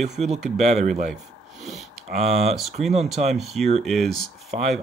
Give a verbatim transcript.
If we look at battery life, uh, screen on time here is five